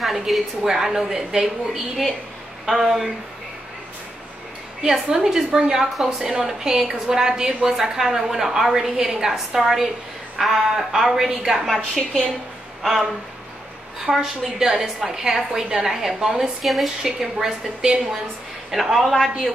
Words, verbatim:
kind of get it to where I know that they will eat it. Um, yeah, so let me just bring y'all closer in on the pan, because what I did was I kind of went already ahead and got started. I already got my chicken um, partially done. It's like halfway done. I had boneless, skinless chicken breast, the thin ones, and all I did